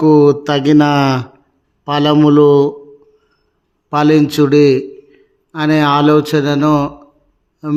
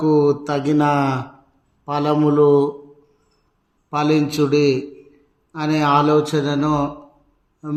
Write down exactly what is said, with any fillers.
కు తగిన ఫలములు ఫలించుడి అనే ఆలోచనను